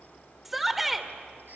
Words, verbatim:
Stop it!